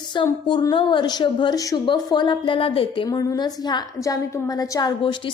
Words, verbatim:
संपूर्ण वर्षभर शुभ फल आपल्याला देते. म्हणूनच ह्या ज्या मी तुम्हाला चार गोष्टी